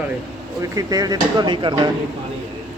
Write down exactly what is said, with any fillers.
ਵਾਲੇ ਉਹ ਵੇਖੀ ਤੇਲ ਜਿੱਤ ਘੋਲੀ ਕਰਦਾ